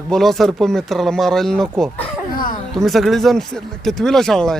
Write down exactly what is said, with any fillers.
बोलवा सर्प मित्राला मारायला नको. तुम्ही सगळीजण कितवीला शाळा आहे?